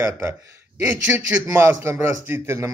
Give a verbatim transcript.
это. И чуть-чуть маслом растительным